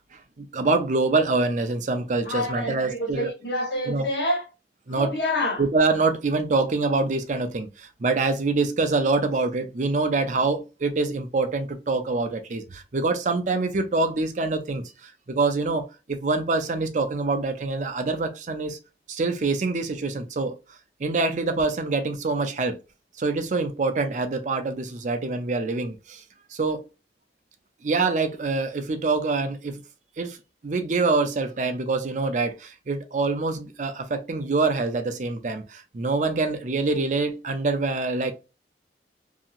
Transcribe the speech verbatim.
About global awareness in some cultures, हाँ mental health still, गिलास you know, वो not पिया ना people are not even talking about these kind of thing. But as we discuss a lot about it, we know that how it is important to talk about at least, because sometime if you talk these kind of things, because you know if one person is talking about that thing and the other person is still facing this situation, so indirectly the person getting so much help. So it is so important as the part of the society when we are living. So yeah, like uh, if we talk and if if we give ourselves time, because you know that it almost uh, affecting your health at the same time. No one can really relate under uh, like